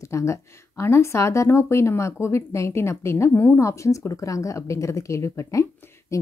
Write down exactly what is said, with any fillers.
கொடுத்துட்டாங்க. ஆனால் சாதாரணமாக போய் நம்ம கோவிட் நைன்டீன் அப்படின்னா மூணு ஆப்ஷன்ஸ் கொடுக்குறாங்க அப்படிங்கிறது கேள்விப்பட்டேன்.